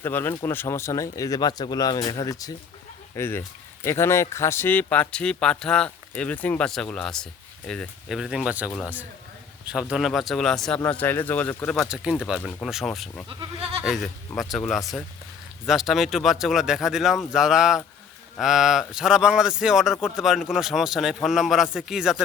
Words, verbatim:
দেখতে পারবেন, কোনো সমস্যা নেই। এই যে বাচ্চাগুলো আমি দেখা দিচ্ছি, এই যে এখানে খাসি, পাঠি, পাঠা এভরিথিং বাচ্চাগুলো আছে। এই যে এভরিথিং বাচ্চাগুলো আছে, সব ধরনের বাচ্চাগুলো আছে। আপনারা চাইলে যোগাযোগ করে বাচ্চা কিনতে পারবেন, কোনো সমস্যা নেই। এই যে বাচ্চাগুলো আছে, জাস্ট আমি একটু বাচ্চাগুলো দেখা দিলাম। যারা সারা বাংলাদেশে অর্ডার করতে পারেন, কোনো সমস্যা নেই। ফোন নাম্বার আছে, কি জাতের